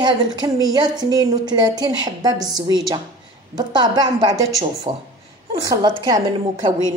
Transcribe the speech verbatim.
هذا الكميه اثنين وثلاثين حبه بالزويجه بالطبع، من بعد تشوفوه نخلط كامل المكونات.